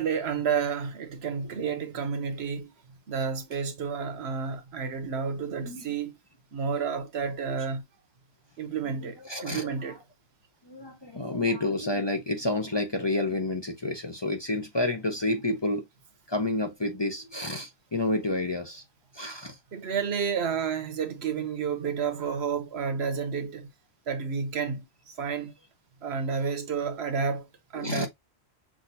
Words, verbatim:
and uh, it can create a community the space to uh, uh, I would love to that see more of that uh, implemented implemented. Uh, me too. So I like it sounds like a real win-win situation. So it's inspiring to see people coming up with these innovative ideas. It really uh, is it giving you a bit of a hope, uh, doesn't it, that we can find and uh, ways to adapt and uh,